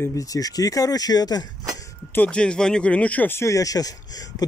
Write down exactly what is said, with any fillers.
Ребятишки. И, короче, это тот день звоню, говорю, ну что, все, я сейчас